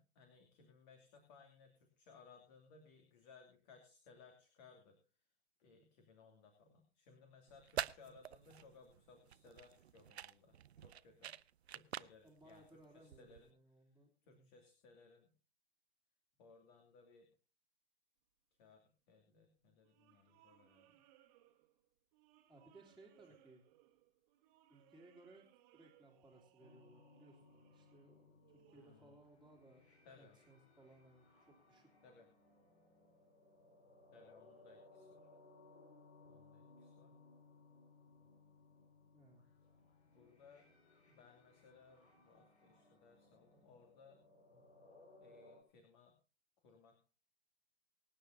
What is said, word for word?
hani iki bin beşte falan yine Türkçe aradığında bir güzel birkaç siteler çıkardı. iki bin onda falan. Şimdi mesela Türkçe aradığında çok abuk sabuk siteler çıkıyor burada. Çok kötü. Türkçelerin, yani Türkçe sitelerin, Türkçe sitelerin oradan da bir kar elde etmeleri bilmiyorum. Ha bir de şey tabii ki ülkeye göre reklam parası veriyorlar biliyorsun. İşte Türkiye'de falan o daha da AdSense falan yani çok düşük. Tabii. Tabii onun da etkisi var. Burada ben mesela bu hafta işte ders aldım. Orada e, firma kurmak